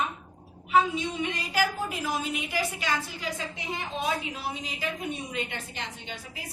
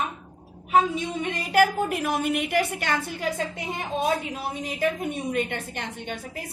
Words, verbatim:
हम न्यूमरेटर को डिनोमिनेटर से कैंसिल कर सकते हैं और डिनोमिनेटर को न्यूमरेटर से कैंसिल कर सकते हैं।